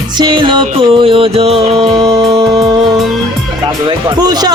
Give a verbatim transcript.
ছিল প্রয়োজন।